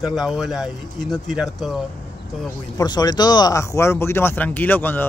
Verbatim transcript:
meter la bola y, y no tirar todo, todo winner. Por sobre todo a jugar un poquito más tranquilo cuando